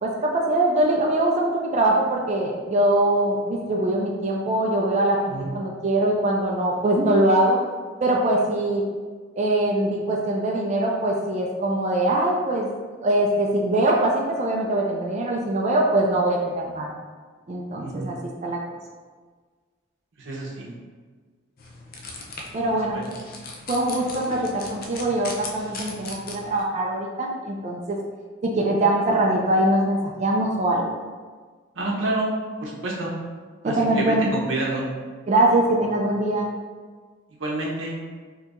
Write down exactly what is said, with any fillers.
Pues capacidades, yo, li- a mí me gusta mucho mi trabajo porque yo distribuyo mi tiempo, yo veo a la gente Ujú. cuando quiero y cuando no, pues no lo hago. Pero pues sí, en di- cuestión de dinero, pues sí es como de, ay, pues este, si veo pacientes, obviamente voy a tener dinero y si no veo, pues no voy a tener nada. Entonces Ujú. así está la cosa. Pues es así. Pero bueno, Bueno, fue un gusto platicar contigo. Yo casualmente me tengo que ir a trabajar ahorita, entonces si quieres ya más al ratito ahí nos mensajeamos o algo. ah, claro, por supuesto. Que Así tengas que vete buen, con cuidado. gracias, que tengas buen día. Igualmente.